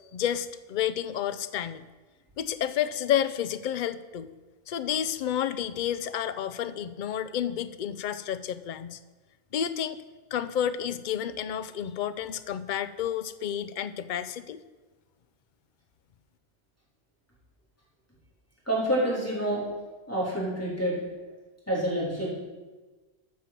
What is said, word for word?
just waiting or standing, which affects their physical health too. So these small details are often ignored in big infrastructure plans. Do you think comfort is given enough importance compared to speed and capacity? Comfort is, you know, often treated as a luxury,